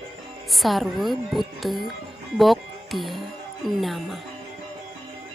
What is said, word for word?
सर्वभूत भोक्त्य नमः।